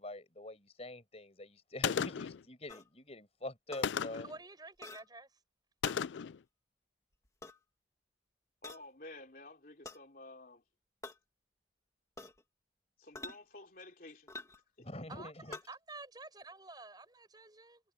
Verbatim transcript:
by the way you saying things that you still you getting you getting fucked up, bro. What are you drinking, Address? Oh man, man, I'm drinking some um some grown folks medication. Oh, I'm not judging. I'm look, I'm not judging.